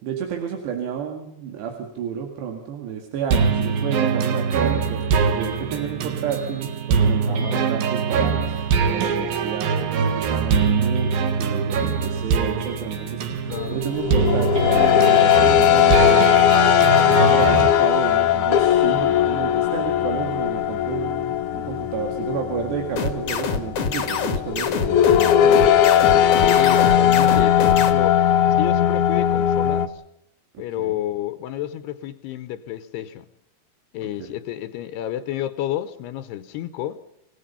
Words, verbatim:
De hecho, tengo eso planeado a futuro, pronto, de este año, si se puede, vamos a hacer que tengo un portátil, porque mi trabajo está para la universidad, yo tengo un portátil. Este año probablemente me compro un computadorcito para poder dedicarle a todo como un computador. Yo siempre fui team de PlayStation. Eh, okay. he te, he te, había tenido todos, menos el cinco,